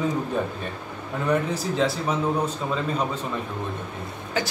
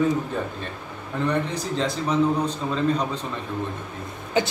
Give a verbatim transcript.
रुक जाती है। इन्वर्टर सी जैसे बंद होगा उस कमरे में हवा सोना शुरू हो जाती है।